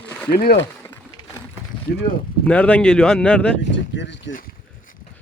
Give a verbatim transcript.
Geliyor. Geliyor. Nereden geliyor? Hani nerede? Çek çek geri gel.